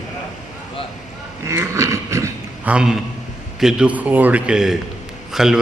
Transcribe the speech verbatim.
हम के दुख ओढ़ के खलवत